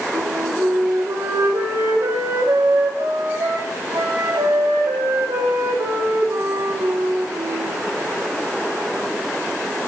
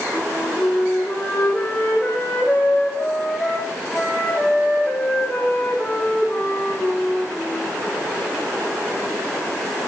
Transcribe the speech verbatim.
(no speech)